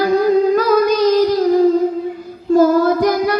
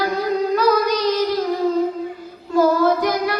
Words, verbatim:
മോചനം